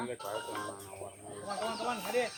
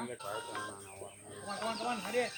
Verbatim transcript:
Come on, come on, come on, hurry.